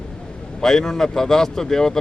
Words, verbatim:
పైనున్న తదాస్తు దేవత